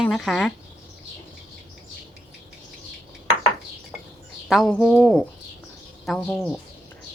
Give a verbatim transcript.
นะคะเต้าหู้เต้าหู้